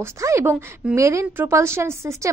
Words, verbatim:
অবস্থা এবং marine propulsion system